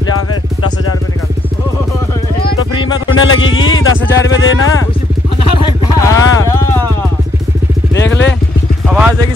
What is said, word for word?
लिया फिर दस हजार रुपये निकाल। तो फ्री में थोड़ने लगेगी, दस हजार रुपये देना। हाँ देख ले, आवाज देगी।